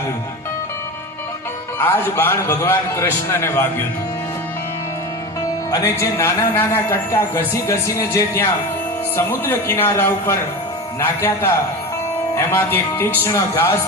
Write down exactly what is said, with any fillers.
આજ બાણ ભગવાન કૃષ્ણને વાગ્યું અને જે નાના નાના કટકા ઘસી ઘસીને જે ત્યાં સમુદ્ર કિનારા ઉપર નાખ્યા હતા એમાંથી તીક્ષ્ણ ઘાસ